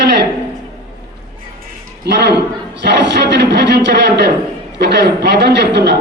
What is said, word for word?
మనం సరస్వతిని పూజించడం అంటే ఒక పదం చెప్తున్నా.